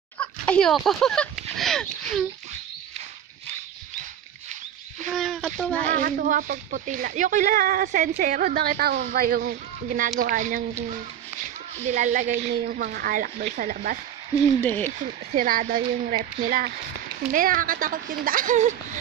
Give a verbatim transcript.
Ayoko. Nakakatuwa. Nakakatuwa pag putila. Yung kila Sensero, nakita mo ba yung ginagawa niyang nilalagay niya yung mga alak doon sa labas? Hindi. Sirado yung rep nila. Hindi, nakakatakot yung daan.